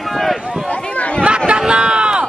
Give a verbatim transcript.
Mátalo!